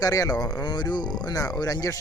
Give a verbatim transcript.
അറിയാലോ ഒരു എന്നാ ഒരു അഞ്ച്